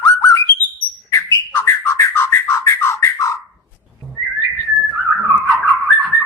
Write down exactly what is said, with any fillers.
(no speech)